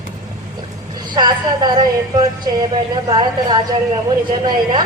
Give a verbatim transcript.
శాసన ద్వారా ఏర్పాటు చేయబడిన భారత రాజ్యాంగము నిజమైన